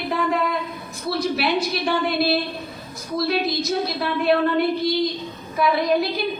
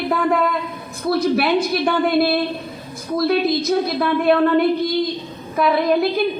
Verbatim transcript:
ਕਿੱਦਾਂ ਦਾ ਸਕੂਲ 'ਚ ਬੈਂਚ ਕਿੱਦਾਂ ਦੇ ਨੇ, ਸਕੂਲ ਦੇ ਟੀਚਰ ਕਿੱਦਾਂ ਦੇ, ਉਹਨਾਂ ਨੇ ਕੀ ਕਰ ਰਹੇ ਆ। ਲੇਕਿਨ